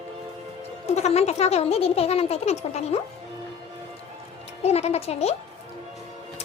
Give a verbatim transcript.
ఇంకా కమ్మని పెసరాకే ఉంది, దీన్ని పెరుగన్నంతో అయితే నంచుకుంటాను నేను. ఇది మటన్ పచ్చడి.